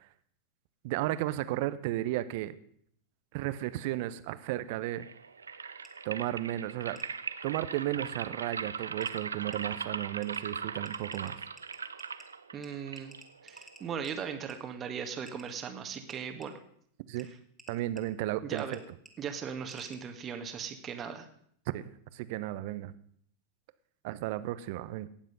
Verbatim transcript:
De ahora que vas a correr, te diría que reflexiones acerca de tomar menos, o sea, tomarte menos a raya todo esto de comer más sano, menos y disfrutar un poco más. Mm, bueno, yo también te recomendaría eso de comer sano, así que bueno, Sí, también, también te la, te la ya, ve- acepto. ya se ven nuestras intenciones, así que nada. Sí, así que nada, venga. Hasta la próxima. Venga.